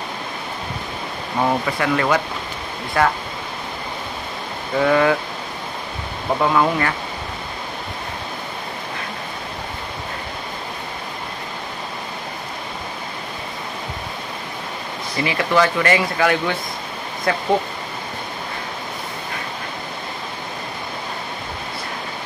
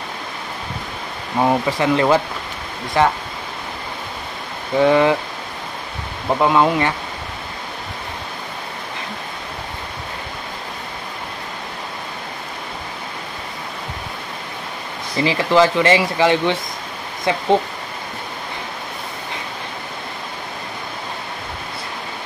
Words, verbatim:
mau pesan lewat bisa ke Bapak Maung ya. Ini ketua Cudeng sekaligus chef cook.